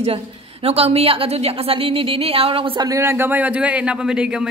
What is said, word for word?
Nung kang miyak ka dyan, kasali ni Dini, ako lang ko sabi ng gamay, majuga, eh, napamili gamay.